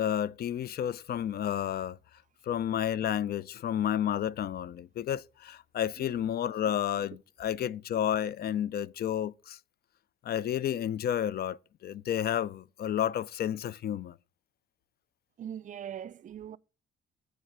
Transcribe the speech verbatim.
uh, T V shows from uh, from my language, from my mother tongue only, because I feel more. Uh, I get joy and uh, jokes. I really enjoy a lot. They have a lot of sense of humor. Yes, you